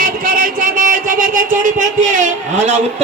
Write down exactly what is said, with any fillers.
करायचा नाही, जबरदस्त जोडी पाहतीये.